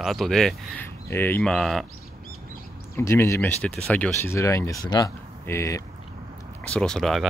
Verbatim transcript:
後で、えー、今ジメジメしてて作業しづらいんですが、えー、そろそろ上が